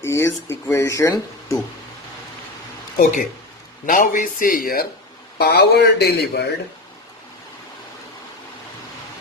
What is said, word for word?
is equation two. Okay, now we see here power delivered